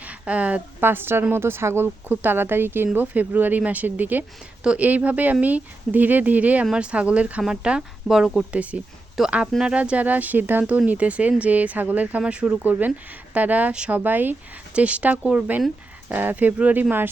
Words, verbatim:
পাঁচটার মতো ছাগল খুব তাড়াতাড়ি কিনবো ফেব্রুয়ারি মাসের দিকে। তো এইভাবে আমি ধীরে ধীরে আমার ছাগলের খামারটা বড় করতেছি। তো আপনারা যারা সিদ্ধান্ত নিতেছেন যে ছাগলের খামার শুরু করবেন, তারা সবাই চেষ্টা করবেন ফেব্রুয়ারি মার্চ